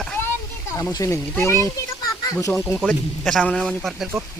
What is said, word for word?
tamang swimming. Ito yung bunsuan kong kulit. Kasama na naman yung partner ko.